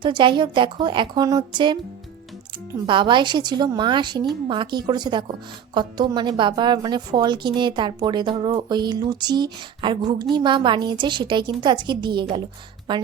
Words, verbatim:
তো যাই হোক দেখো এখন হচ্ছে বাবা এসেছিল, মা আসেনি। মা কী করেছে দেখো, কত মানে বাবার মানে ফল কিনে তারপরে ধরো ওই লুচি আর ঘুগনি মা বানিয়েছে, সেটাই কিন্তু আজকে দিয়ে গেল। মানে